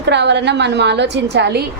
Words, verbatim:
రావాలన్నా మనం ఆలోచించాలి.